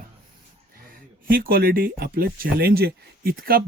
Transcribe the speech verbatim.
ही quality आपलं challenge आहे. इतका